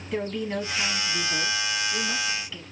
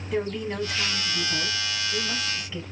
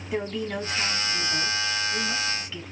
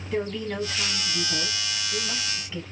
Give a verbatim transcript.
There will be no time to debate. We must skip.